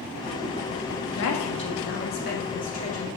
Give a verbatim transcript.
Nitrogen now expect this treasure.